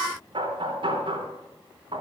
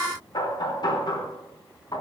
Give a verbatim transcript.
(no speech)